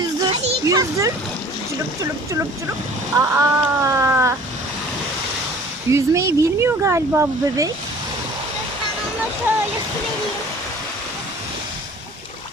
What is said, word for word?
Yüzdür. Yüzdür. Çulup çulup çulup çulup. Aa. Yüzmeyi bilmiyor galiba bu bebek. Ben ona şöyle su vereyim.